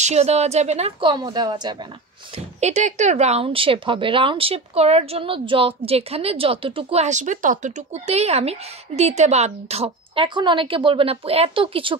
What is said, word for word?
বেশিও দেওয়া যাবে না, কমও দেওয়া যাবে না। এটা একটা রাউন্ড শেপ হবে। রাউন্ড শেপ করার জন্য যেখানে যতটুকু আসবে ততটুকুতেই আমি দিতে বাধ্য। এখন অনেকে বলবেন আপু এত কিছু